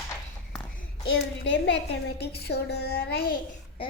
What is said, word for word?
Everyday mathematics सोडवणार आहे. तर